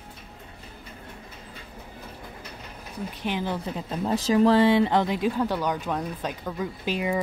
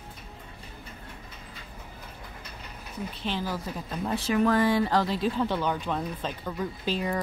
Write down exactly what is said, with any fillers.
Some candles. They got the mushroom one. Oh, they do have the large ones, like a root beer.